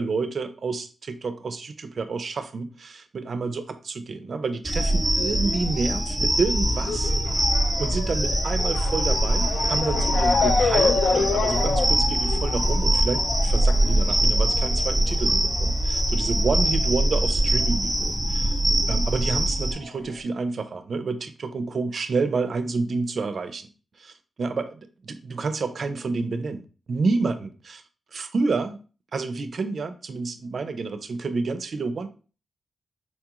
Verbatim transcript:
Leute aus TikTok, aus YouTube heraus schaffen, mit einmal so abzugehen, ne? Weil die treffen irgendwie 'n Nerv mit irgendwas und sind dann mit einmal voll dabei, haben dann so den den Hype, äh, aber so ganz kurz gehen die voll nach oben und vielleicht versacken die danach wieder, weil sie keinen zweiten Titel hinbekommen. So diese One-Hit-Wonder auf Streaming-Niveau. Ähm, aber die haben's natürlich heute viel einfacher, ne, über TikTok und Co. schnell mal ein so 'n Ding zu erreichen. Ja, aber du du kannst ja auch keinen von denen benennen. Niemanden. Früher also wir können ja, zumindest in meiner Generation, können wir ganz viele One